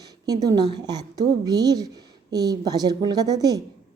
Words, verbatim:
কিন্তু না, এত ভিড় এই বাজার কলকাতাতে